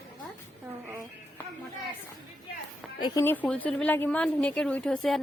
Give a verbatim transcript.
এইখিনি ফুল চুলবিলাক ইমান ধুনীয়াকৈ ৰুই থৈছে।